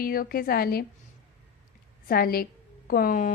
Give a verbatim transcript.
video que sale, sale con